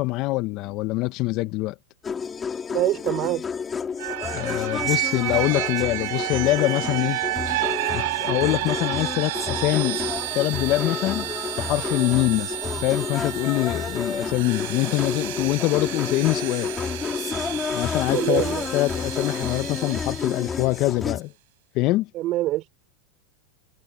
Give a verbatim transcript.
معاه ولا ولا مالكش مزاج دلوقتي؟ قشطة معاك. آه بص، اللي اقول لك اللعبه، بص اللعبه مثلا ايه، اقول لك مثلا عايز ثلاث اسامي، ثلاث بلاد مثلا بحرف الميم مثلا، فاهم؟ فانت تقول لي الاسامي وانت مثلا، وانت برضه تقول سألني سؤال مثلا عايز ثلاث ثلاث اسامي حيوانات مثلا بحرف الالف، وهكذا بقى. فاهم؟ تمام قشطة.